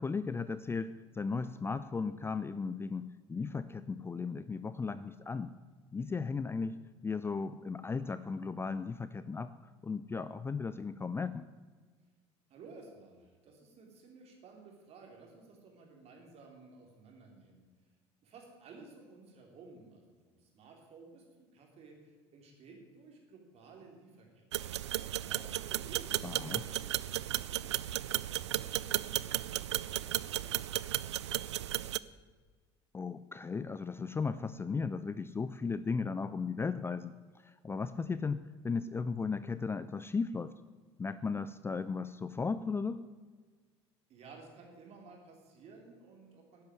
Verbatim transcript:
Kollege, der hat erzählt, sein neues Smartphone kam eben wegen Lieferkettenproblemen irgendwie wochenlang nicht an. Wie sehr hängen eigentlich wir so im Alltag von globalen Lieferketten ab? Und ja, auch wenn wir das irgendwie kaum merken. Hallo erstmal, das ist eine ziemlich spannende Frage. Lass uns das doch mal gemeinsam auseinandernehmen. Fast alles um uns herum, also vom Smartphone bis zum Kaffee, entsteht durch globale Lieferketten. Aha. Okay, also das ist schon mal faszinierend, dass wirklich so viele Dinge dann auch um die Welt reisen. Aber was passiert denn, wenn jetzt irgendwo in der Kette dann etwas schief läuft? Merkt man das da irgendwas sofort oder so? Ja, das kann immer mal passieren und ob man